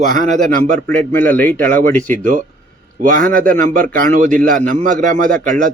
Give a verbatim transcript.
ವಾಹನದ number plate ಮೇಲೆ light ಅಳವಡಿಸಿದ್ದು ವಾಹನದ ನಂಬರ್ ಕಾಣುವುದಿಲ್ಲ. ನಮ್ಮ ಗ್ರಾಮದ ಕಳ್ಳ